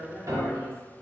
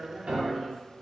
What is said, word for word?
parties